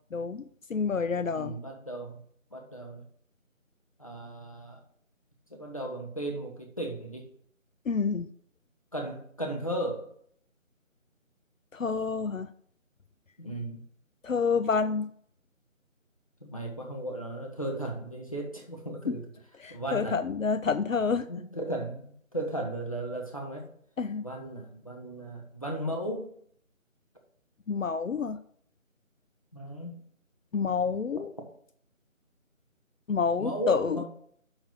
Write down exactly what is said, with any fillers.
Đúng, xin mời ra đời. Ừ, bắt đầu bắt đầu à, sẽ bắt đầu bằng tên một cái tỉnh đi. Ừ. Cần Cần Thơ. Thơ hả? Ừ. Thơ văn. Mày quá không gọi là nó thơ thần như chết chứ không có từ văn. Thơ thần, thận thơ. Thơ thần, thơ thần là, là, là xong đấy. Văn à, văn văn mẫu. Mẫu hả? Ừ. Mẫu mẫu tự.